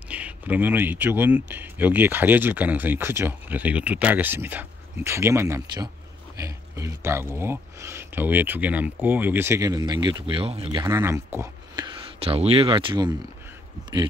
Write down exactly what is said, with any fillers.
그러면은 이쪽은 여기에 가려질 가능성이 크죠. 그래서 이것도 따겠습니다. 두 개만 남죠. 예, 여기도 따고, 자, 위에 두 개 남고, 여기 세 개는 남겨두고요. 여기 하나 남고, 자, 위에가 지금